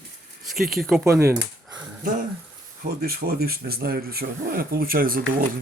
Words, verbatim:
Скільки копанини? Так, да, ходиш, ходиш, не знаю для чого. Ну, я отримую задоволення.